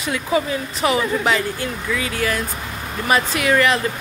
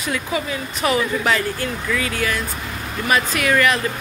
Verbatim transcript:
Actually come in town to buy the ingredients, the material, the